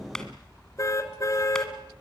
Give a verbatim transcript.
(no speech)